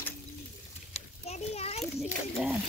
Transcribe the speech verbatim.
Daddy, I see it.